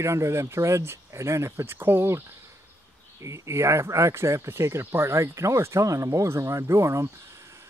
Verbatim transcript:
under them threads, and then if it's cold, you actually have to take it apart. I can always tell in the Moser when I'm doing them,